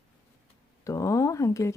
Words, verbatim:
또 한길